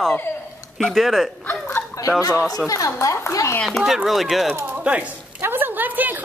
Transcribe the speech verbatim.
Oh, he did it. That was awesome. He did really good. Thanks. That was a left-hand